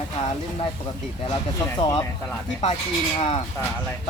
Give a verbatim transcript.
ราคาเล่นได้ปกติแต่เราจะซอฟๆที่ปลาจีนค่ะปลาอะไร